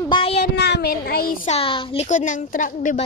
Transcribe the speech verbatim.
Bayan namin ay sa likod ng truck, diba?